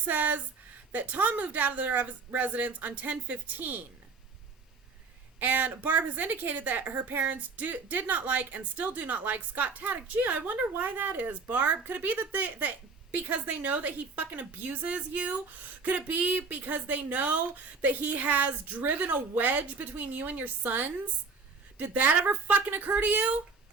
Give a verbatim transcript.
says that Tom moved out of the res- residence on ten fifteen. And Barb has indicated that her parents do, did not like and still do not like Scott Taddick. Gee, I wonder why that is, Barb. Could it be that they that because they know that he fucking abuses you? Could it be because they know that he has driven a wedge between you and your sons? Did that ever fucking occur to you?